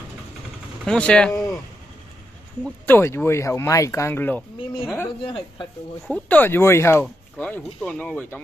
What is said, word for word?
શું છે હૂતો જ હોય હાવ માય કાંગલો હૂતો જ હોય હાવ કઈ હૂતો ન હોય.